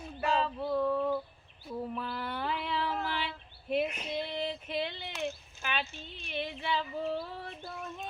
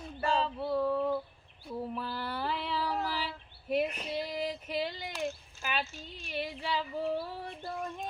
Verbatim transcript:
গাবো, তোমায় আমায় হেসে খেলে কাটিয়ে যাব দোহে।